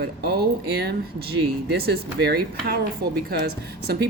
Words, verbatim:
But O M G, this is very powerful because some people